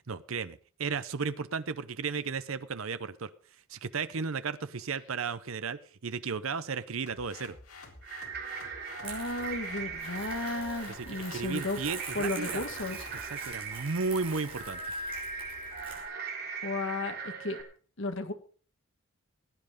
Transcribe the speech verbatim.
No, créeme, era súper importante porque créeme que en esa época no había corrector. Si que estabas escribiendo una carta oficial para un general y te equivocabas, era escribirla todo de cero. Ay, verdad. Entonces, que escribir bien por los recursos. Exacto, era muy, muy importante. Wow, es que los recursos...